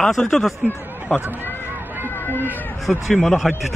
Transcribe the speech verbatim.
あ、それちょっと、あ、そっちまだ入ってた。